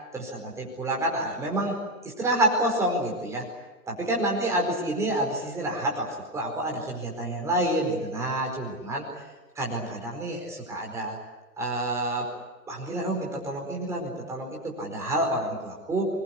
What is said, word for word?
terus nanti pulang kan, eee, memang istirahat kosong gitu ya. Tapi kan nanti habis ini, habis istirahat maksudku aku ada kegiatan yang lain gitu. Nah, cuman kadang-kadang nih suka ada, eee, panggilan, "Oh minta tolong inilah, minta tolong itu." Padahal orang tuaku